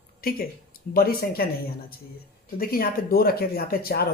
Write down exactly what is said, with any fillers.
ठीक है, बड़ी संख्या नहीं आना चाहिए। तो देखिए यहाँ पे दो रखे तो यहाँ पे चार